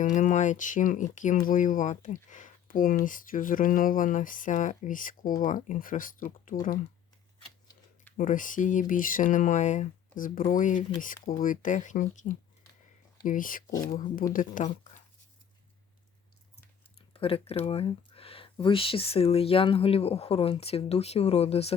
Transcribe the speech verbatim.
Немає чим і ким воювати. Повністю зруйнована вся військова інфраструктура. У Росії більше немає зброї, військової техніки і військових. Буде так. Перекриваю. Вищі сили, янголів-охоронців, духів роду,